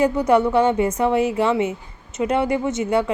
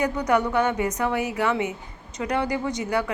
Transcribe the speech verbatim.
તાલુકાના ભેંસાવઈ ગામે છોટાઉદેપુર જિલ્લા